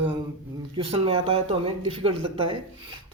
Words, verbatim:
Question में आता है तो हमें डिफ़िकल्ट लगता है।